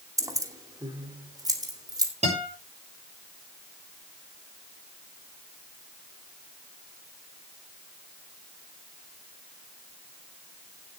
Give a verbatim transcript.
(no speech)